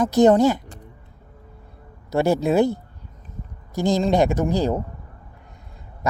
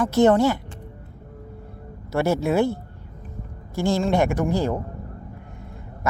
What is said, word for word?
เอาเกียวเนี่ยตัวเด็ดเลยที่นี่มึงแดกกระทุ้งหิวไป